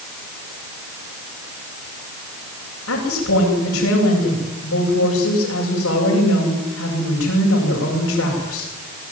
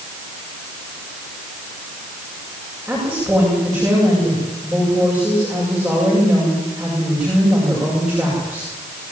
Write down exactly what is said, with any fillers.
At this point, the trail ended. Both horses, as was already known, had been returned on their own tracks.